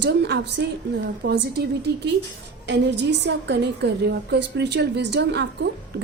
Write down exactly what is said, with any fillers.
wisdom आपसे positivity की energy से आप कनेक्ट कर रहे हो, आपका स्पिरिचुअल विजडम आपको